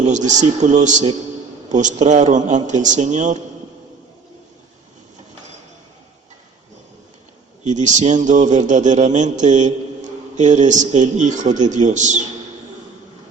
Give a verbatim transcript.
Los discípulos se postraron ante el Señor y diciendo: verdaderamente eres el Hijo de Dios.